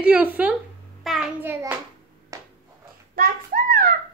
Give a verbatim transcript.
Ne diyorsun? Bence de. Baksana.